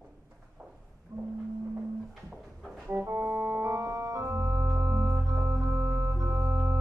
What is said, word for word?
(no speech)